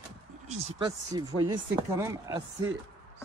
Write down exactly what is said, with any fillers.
Je sais pas si vous voyez, c'est quand même assez